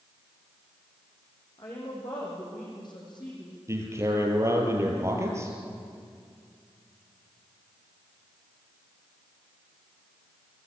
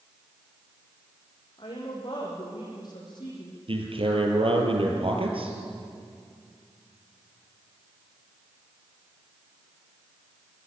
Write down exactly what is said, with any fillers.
Do you carry them around in your pockets?